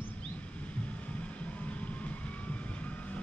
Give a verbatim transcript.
(no speech)